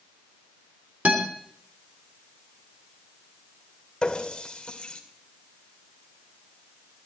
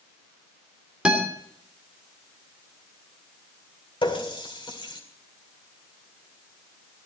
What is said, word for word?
(no speech)